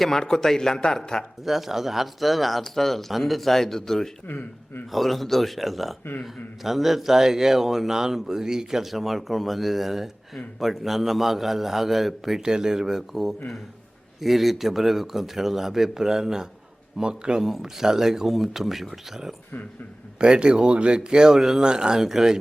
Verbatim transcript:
ಮಾಡ್ಕೋತಾ ಇಲ್ಲ ಅಂತ ಅರ್ಥ. ಅದು ಅರ್ಥ ಅರ್ಥ ತಂದೆ ತಾಯಿದು ದೋಷ, ಅವರ ದೋಷ ಅಲ್ಲ. ತಂದೆ ತಾಯಿಗೆ ನಾನು ಈ ಕೆಲಸ ಮಾಡ್ಕೊಂಡು ಬಂದಿದ್ದೇನೆ, ಬಟ್ ನನ್ನ ಮಗ ಅಲ್ಲಿ ಹಾಗೆ ಪೇಟೆಯಲ್ಲಿ ಇರಬೇಕು, ಈ ರೀತಿ ಬರಬೇಕು ಅಂತ ಹೇಳೋದು ಅಭಿಪ್ರಾಯನ ಮಕ್ಕಳ ತಲೆಗೆ ಹುಮ್ಮು ತುಂಬಿಸಿಬಿಡ್ತಾರೆ. ಪೇಟೆಗೆ ಹೋಗಲಿಕ್ಕೆ ಅವರನ್ನು ಎನ್ಕರೇಜ್